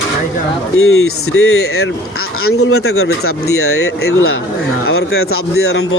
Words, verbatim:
ইস রে, এর আঙ্গুল ব্যথা করবে চাপ দিয়া এগুলা, আবার চাপ দিয়ে আরাম